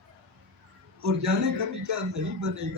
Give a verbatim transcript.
और जाने कभी क्या नहीं बनेगा।